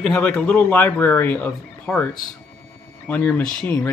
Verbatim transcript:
You can have like a little library of parts on your machine.